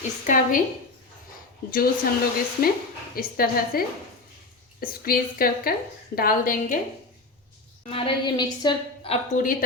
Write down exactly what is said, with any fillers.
इसका भी जूस हम लोग इसमें इस तरह से स्क्वीज़ कर कर डाल देंगे। हमारा ये मिक्सचर अब पूरी